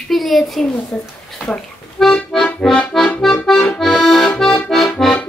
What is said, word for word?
Spiele jetzt Team, was das Sport.